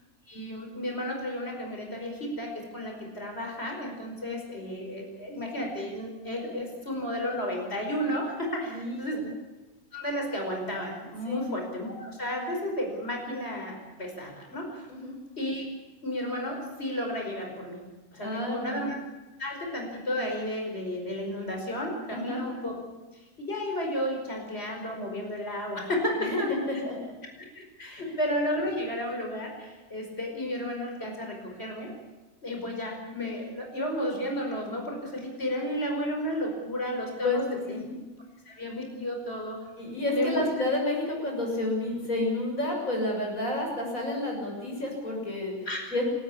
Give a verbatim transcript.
Y mi hermano traía una camioneta viejita, que es con la que trabaja, entonces, eh eh, imagínate, él es un modelo noventa y uno, entonces, Sí. son de las que aguantaban muy Sí. fuerte, ¿no? O sea, de esas de máquina pesada, ¿no? Ujú. Y mi hermano sí logra llegar por mí. O sea, me dijo: "Nada más Ah. salte tantito de ahí de de de la inundación, camina un Ajá. poco". Y ya iba yo chancleando, moviendo el agua. Pero logro llegar a un lugar, este, y mi hermano alcanza a recogerme, y pues ya, me íbamos riéndonos, ¿no? Porque, o sea, literal, el agua era una locura, los Pues, carros decían sí. porque se había metido todo. Y y es que la Ciudad de México cuando se uni se inunda, pues, la verdad hasta salen las noticias porque